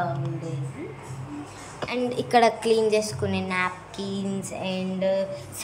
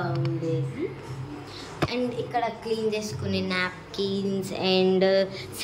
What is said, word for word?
ఉండేది. అండ్ ఇక్కడ క్లీన్ చేసుకునే నాప్కిన్స్ అండ్